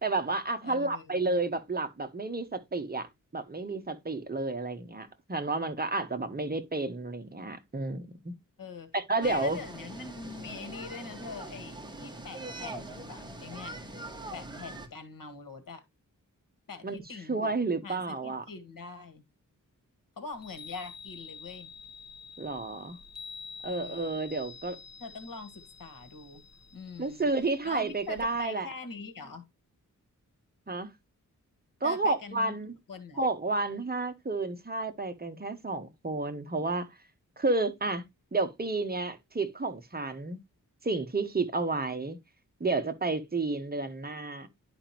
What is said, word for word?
แต่แบบว่าอ่ะถ้าหลับไปเลยแบบหลับแบบไม่มีสติอ่ะแบบไม่มีสติเลยอะไรอย่างเงี้ยฉันว่ามันก็อาจจะแบบไม่ได้เป็นอะไรอย่างเงี้ยอืมเออแต่ก็ไม่เดี๋ยวแล้วเดี๋ยวนี้มันมีไอ้นี่ด้วยนะเธอไอ้ที่แปะแผ่นแบบไอ้เนี่ยแปะแผ่นกันเมารถอะแปะมันที่ติ่งช่หูวยหรือเปล่าหาซื้อที่อ่ะจีนได้เขาบอกเหมือนยากินเลยเว้ยหรอเออเออเออเดี๋ยวก็เธอต้องลองศึกษาดูอืมแล้วซื้อที่ไทแล้วนี่เธอจะยไปก็ได้แหละไปแค่นี้เหรอฮะก็เธอหไปกันกวันคนเหรอหกวันห้าคืนใช่ไปกันแค่สองคนเพราะว่าคืออ่ะเดี๋ยวปีเนี้ยทริปของฉันสิ่งที่คิดเอาไว้เดี๋ยวจะไปจีนเดือนหน้า